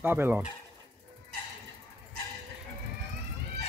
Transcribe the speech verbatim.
Babylon.